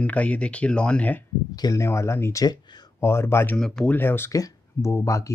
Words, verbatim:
इनका ये देखिए लॉन है खेलने वाला नीचे, और बाजू में पूल है उसके, वो बाकी